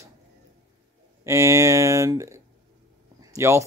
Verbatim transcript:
And y'all